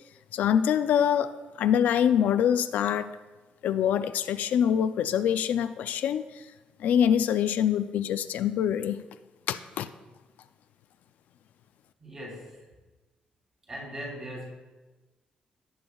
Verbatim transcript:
So, until the underlying models that reward extraction over preservation are questioned, I think any solution would be just temporary. Yes, and then there's